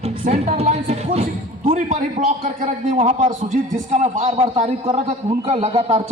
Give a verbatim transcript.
centre line से कुछ दूरी पर ही ब्लॉक करके रख दी वहां पर सुजीत, जिसका मैं बार बार तारीफ कर रहा था, उनका लगातार